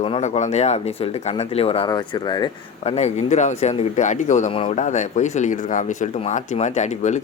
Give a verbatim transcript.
உன்னோட குழந்தையா அப்படின்னு சொல்லிட்டு கன்னத்திலே ஒரு அறை வச்சிடுறாரு. உடனே இந்திராவும் சேர்ந்துக்கிட்டு அடி கௌதமனை விட அதை பொய் சொல்லிக்கிட்டு இருக்கான் அப்படின்னு சொல்லிட்டு மாற்றி மாற்றி அடி வெளுக்க